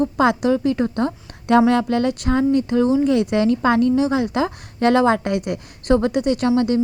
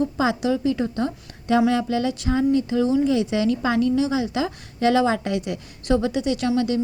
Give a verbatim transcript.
खूप पातळ पीठ होतं, त्यामुळे आपल्याला छान निथळवून घ्यायचं आहे आणि पाणी न घालता याला वाटायचं आहे. सोबतच याच्यामध्ये